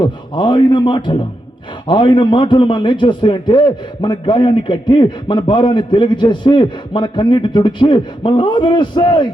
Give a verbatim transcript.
ఆయన మాటలు ఆయన మాటలు మనల్ని ఏం చేస్తాయంటే మన గాయాన్ని కట్టి మన భారాన్ని తెలియజేసి మన కన్నీటి తుడిచి మనల్ని ఆదరిస్తాయి.